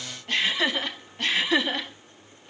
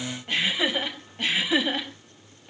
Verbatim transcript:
(no speech)